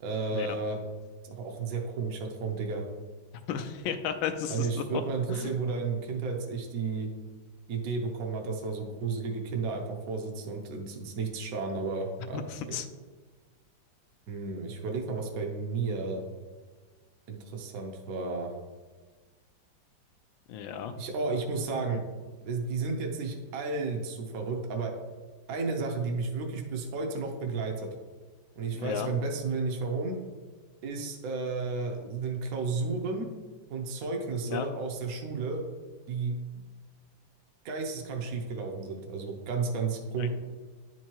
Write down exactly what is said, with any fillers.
Ja. Äh, ist aber auch ein sehr komischer Traum, Digga. Ja, es Also ist mich würde mal so. interessieren, wo dein Kindheits-Ich die Idee bekommen hat, dass da so gruselige Kinder einfach vorsitzen und ins, ins Nichts starren, aber ja, okay. Hm, ich überlege mal, was bei mir interessant war. Ja. Ich, oh, ich muss sagen, es- die sind jetzt nicht allzu verrückt, aber eine Sache, die mich wirklich bis heute noch begleitet, und ich weiß beim Ja. besten Willen nicht warum, ist, äh, sind Klausuren und Zeugnisse Ja. aus der Schule, die geisteskrank schiefgelaufen sind. Also ganz, ganz grob.